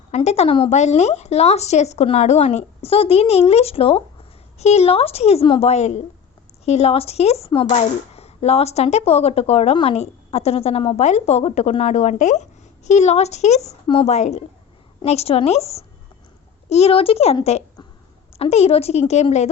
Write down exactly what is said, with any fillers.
అంటే తన మొబైల్ని లాస్ట్ చేసుకున్నాడు అని. సో దీన్ని ఇంగ్లీష్లో he lost his mobile, he lost his mobile. Last అంటే పోగొట్టుకోవడం అని. అతను తన మొబైల్ పోగొట్టుకున్నాడు అంటే he lost his mobile. Next one is ఈ రోజుకి అంతే, అంటే ఈ రోజుకి ఇంకేం లేదు.